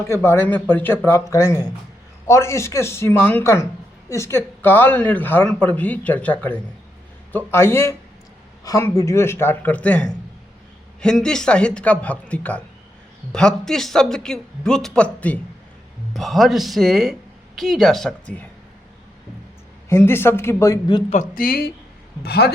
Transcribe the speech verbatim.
के बारे में परिचय प्राप्त करेंगे और इसके सीमांकन, इसके काल निर्धारण पर भी चर्चा करेंगे। तो आइए हम वीडियो स्टार्ट करते हैं। हिंदी साहित्य का भक्ति काल। भक्ति शब्द की व्युत्पत्ति भज से की जा सकती है। हिंदी शब्द की व्युत्पत्ति भज